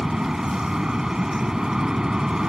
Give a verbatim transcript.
(no speech)